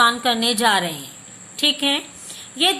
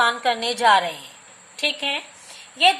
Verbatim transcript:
करने जा रहे हैं। ठीक है, ये